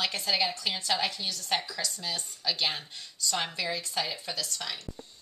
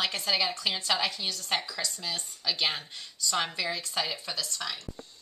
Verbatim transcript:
Like I said, I got a clearance out. I can use this at Christmas again, so I'm very excited for this find.